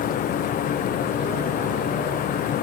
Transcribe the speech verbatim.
(no speech)